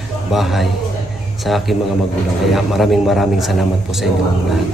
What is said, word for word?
bahay sa aking mga magulang. Kaya maraming maraming salamat po sa inyong lahat.